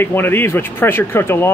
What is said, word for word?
Take one of these, which pressure cooked a long